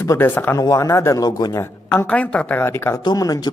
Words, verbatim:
berdasarkan warna dan logonya. Angka yang tertera di kartu menunjukkan